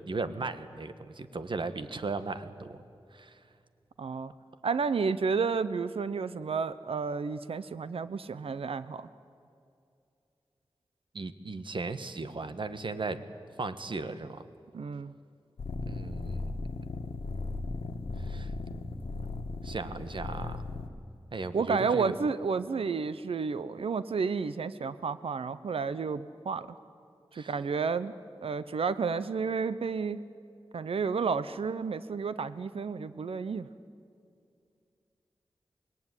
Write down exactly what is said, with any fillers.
有点慢，那个东西走起来比车要慢很多。哦，哎，那你觉得，比如说你有什么呃以前喜欢现在不喜欢的爱好？以以前喜欢，但是现在放弃了，是吗？嗯，想一下啊，哎呀，我我觉感觉我得这个自我自己是有，因为我自己以前喜欢画画，然后后来就不画了，就感觉呃主要可能是因为被感觉有个老师每次给我打低分，我就不乐意了。